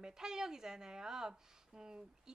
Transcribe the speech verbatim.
탄력이잖아요. 음, 이